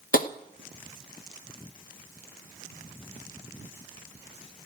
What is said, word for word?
(no speech)